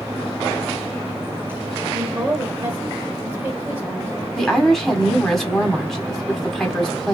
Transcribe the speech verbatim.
The Irish had numerous war marches, which the pipers played.